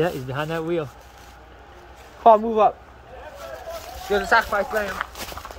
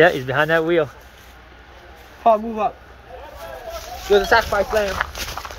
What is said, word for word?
Yeah, he's behind that wheel. Car, move up. You're the sacrifice lamb.